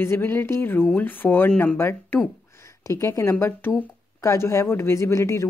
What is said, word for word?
divisibility rule for number two, ठीक है, कि नंबर टू का जो है वो डिविजिबिलिटी रूल